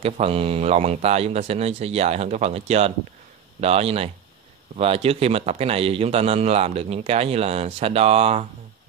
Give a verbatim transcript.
cái phần lòng bàn tay chúng ta sẽ nó sẽ dài hơn cái phần ở trên đó như này. Và trước khi mà tập cái này thì chúng ta nên làm được những cái như là sa đo,